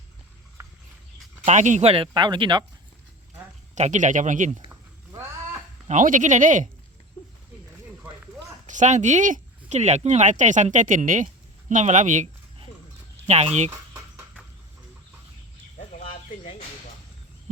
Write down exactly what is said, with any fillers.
ตากินขวดเลยเปล่าหนึ่งกินดอกจะกินแล้วจะหนึ่งกินเอาจะกินอะไรดิสร้างดีกินแล้วกินหลายใจสั่นใจเต้นดินั่นมาแล้วอีกอย่างอีก